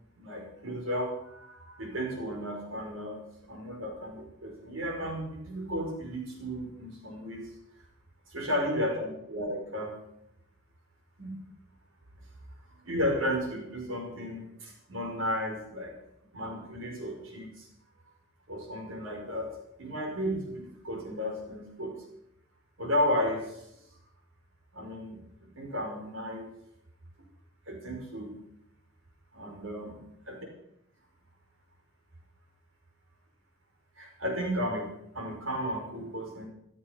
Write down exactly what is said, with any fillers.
like closer, they tend to understand that I'm not that kind of person. Yeah, I can be difficult a little in some ways, especially if you're trying to like uh, if you're trying to do something not nice, like manipulate or cheat or something like that. It might be a little bit difficult in that sense, but otherwise, I mean, I think I'm nice. I think so, and um, I think I think I'm a I'm a calm and cool person.